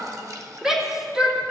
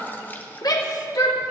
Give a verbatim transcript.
Veistu.